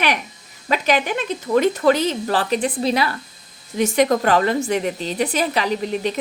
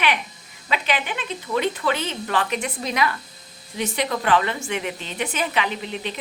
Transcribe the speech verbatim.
है, बट कहते हैं ना कि थोड़ी थोड़ी ब्लॉकेजेस भी ना रिश्ते को प्रॉब्लम्स दे देती है। जैसे यहाँ काली बिल्ली देखे